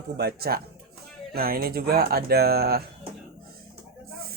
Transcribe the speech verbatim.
aku baca. Nah ini juga ada